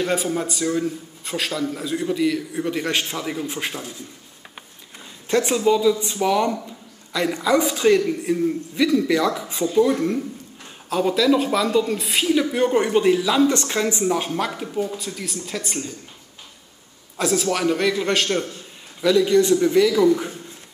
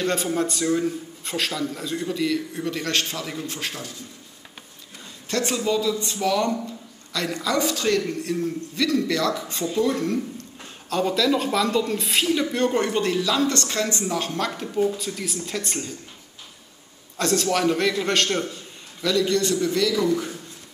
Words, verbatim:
Reformation verstanden, also über die, über die Rechtfertigung verstanden. Tetzel wurde zwar ein Auftreten in Wittenberg verboten, aber dennoch wanderten viele Bürger über die Landesgrenzen nach Magdeburg zu diesem Tetzel hin. Also es war eine regelrechte religiöse Bewegung